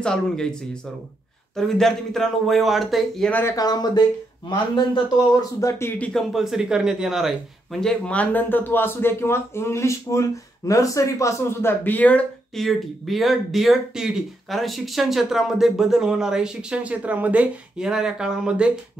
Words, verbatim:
चालवून घ्यायचं हे सर्व। तर विद्यार्थी मित्रांनो, वय वाढतंय, येणाऱ्या काळामध्ये मानधन तत्वावर सुद्धा टीईटी कंपल्सरी करण्यात येणार आहे। म्हणजे मानधन तत्व असू द्या किंवा इंग्लिश स्कूल नर्सरी पासून सुद्धा BEd TET, BEd DEd TET, कारण शिक्षण क्षेत्रामध्ये बदल होणार आहे। शिक्षण क्षेत्रामध्ये येणाऱ्या काळामध्ये